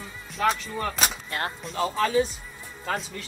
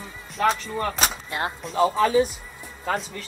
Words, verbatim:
Schlagschnur, ja. Und auch alles, ganz wichtig.